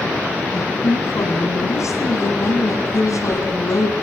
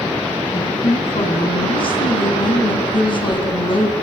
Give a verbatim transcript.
For the last thing I want to is like a loop.